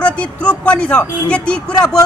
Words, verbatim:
प्रति त्रुप पनि छ। यति कुरा